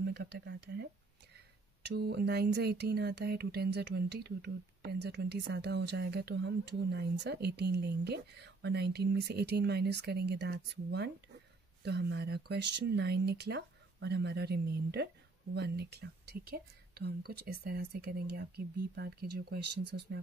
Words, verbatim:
में कब तक आता है, टू नाइन से एटीन आता है, टू टेन से ट्वेंटी, टू टू टेन से ट्वेंटी ज़्यादा हो जाएगा तो हम टू नाइन से एटीन लेंगे और नाइनटीन में से एटीन माइनस करेंगे, दैट्स वन। तो हमारा क्वेश्चन नाइन निकला और हमारा रिमाइंडर वन निकला। ठीक है, तो हम कुछ इस तरह से करेंगे। आपकी बी पार्ट के जो क्वेश्चन है उसमें